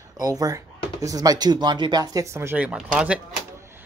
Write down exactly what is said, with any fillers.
over. This is my two laundry baskets. Let me show you my closet.